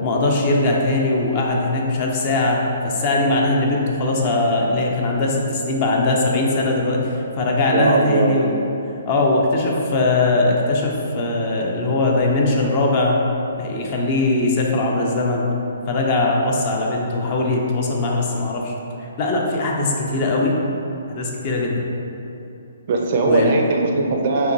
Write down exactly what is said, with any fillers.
وما قدرش يرجع تاني وقعد هناك مش عارف ساعه، فالساعه دي معناها ان بنته خلاص اللي هي كان عندها ست سنين بقى عندها سبعين سنه دلوقتي، فرجع لها تاني. اه واكتشف آه، اكتشف آه، اللي هو دايمنشن رابع يخليه يسافر عبر الزمن، فرجع بص على بنته وحاول يتواصل معاها بس ما عرفش. لا لا، في احداث كتيره قوي، احداث كتيره جدا. بس هو و نهاية المسلسل ده